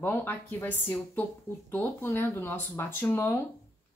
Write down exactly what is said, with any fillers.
Bom, aqui vai ser o topo, o topo, né, do nosso batimão.